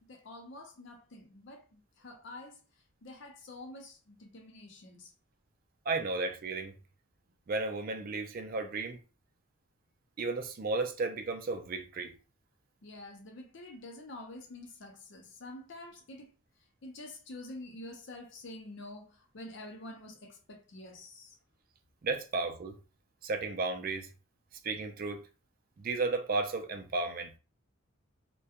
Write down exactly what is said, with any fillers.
they almost nothing, but her eyes, they had so much determinations. I know that feeling. When a woman believes in her dream, even the smallest step becomes a victory. Yes, the victory doesn't always mean success. Sometimes it it just choosing yourself, saying no when everyone was expect yes. That's powerful. Setting boundaries, speaking truth, these are the parts of empowerment.